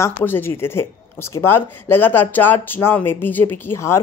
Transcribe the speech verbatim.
नागपुर से जीते थे। उसके बाद लगातार चार चुनाव में बीजेपी की हार